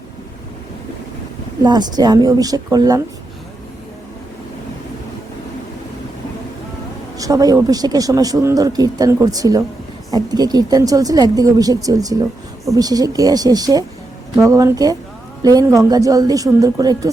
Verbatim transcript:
লাস্টে আমি অভিষেক করলাম। সবাই অভিষেকের সময় সুন্দর কীর্তন করছিল, একদিকে কীর্তন চলছিল, একদিকে অভিষেক চলছিল। অভিষেকে শেষে ভগবানকে প্লেন গঙ্গা জল দিয়ে সুন্দর করে একটু